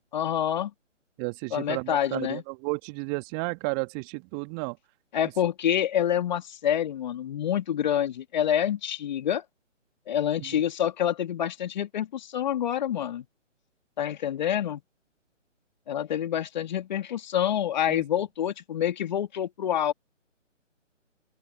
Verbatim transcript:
Aham, Eu pela assisti pela metade, metade. Eu né? não vou te dizer assim, ah, cara, eu assisti tudo, não. É Assim, porque ela é uma série, mano, muito grande. Ela é antiga, ela é antiga, só que ela teve bastante repercussão agora, mano. Tá entendendo? Ela teve bastante repercussão, aí voltou, tipo, meio que voltou pro auge.